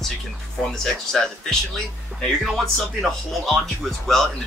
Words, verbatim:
so you can perform this exercise efficiently. Now you're gonna want something to hold onto as well in the